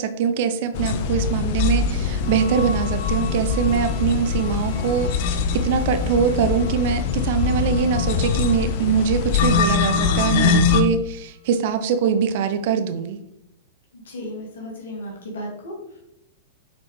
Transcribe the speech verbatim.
सकती हूँ, कैसे अपने आप को इस मामले में बेहतर बना सकती हूँ, कैसे मैं अपनी उन सीमाओं को इतना कठोर करूँ कि मैं कि सामने वाला ये ना सोचे कि मुझे कुछ भी बोला जा सकता है, मैं उसके हिसाब से कोई भी कार्य कर दूँगी। जी, मैं समझ रही हूँ आपकी बात को।